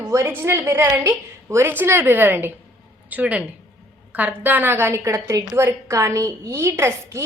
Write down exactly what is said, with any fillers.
Original mirror అండి, original mirror అండి. చూడండి కర్దానా కానీ ఇక్కడ థ్రెడ్ వర్క్ కానీ ఈ డ్రెస్కి